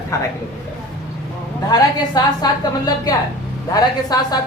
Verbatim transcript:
अठारह किलोमीटर। धारा के साथ साथ का मतलब क्या है? धारा के साथ साथ